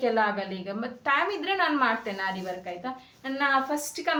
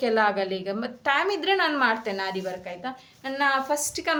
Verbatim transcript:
ಕೆಲ ಆಗಲ್ಲ. ಈಗ ಮತ್ತು ಟೈಮ್ ಇದ್ದರೆ ನಾನು ಮಾಡ್ತೇನೆ ಆರಿ ವರ್ಕ್ ಆಯಿತಾ. ನನ್ನ ಫಸ್ಟ್ ಕಮ್